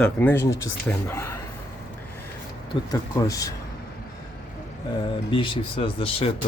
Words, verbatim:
Так, нижня частина. Тут також е, більше все зашито